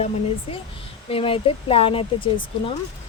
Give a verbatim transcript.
అనేసి మేమైతే ప్లాన్ అయితే చేసుకున్నాం.